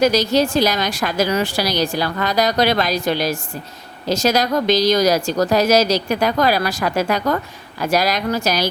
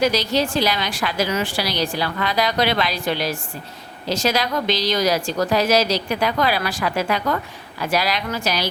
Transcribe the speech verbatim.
তো দেখিয়েছিলাম এক স্বাদের অনুষ্ঠানে গেছিলাম, খাওয়া দাওয়া করে বাড়ি চলে এসেছি। এসে দেখো বেরিয়েও যাচ্ছি, কোথায় যাই দেখতে থাকো আর আমার সাথে থাকো। আর যারা এখনও চ্যানেল